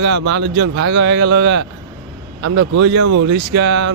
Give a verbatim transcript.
মানুষজন ভাগ হয়ে গেল, আমরা কই যাবো রিক্সা